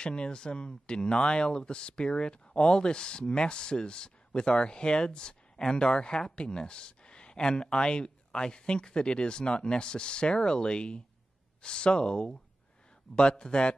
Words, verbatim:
denial of the Spirit, all this messes with our heads and our happiness. And I I think that it is not necessarily so, but that